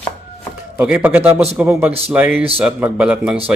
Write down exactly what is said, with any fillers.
Okay, pagkatapos ko pong mag-slice at magbalat ng